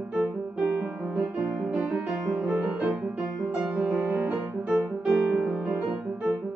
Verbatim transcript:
(no speech)